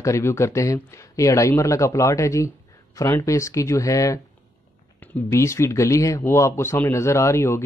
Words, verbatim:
का रिव्यू करते हैं। ये अढ़ाई मरला का प्लाट है जी। फ्रंट पे इसकी जो है बीस फीट गली है, वो आपको सामने नज़र आ रही होगी।